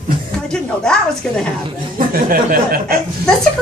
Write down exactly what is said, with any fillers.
I didn't know that was going to happen. That's a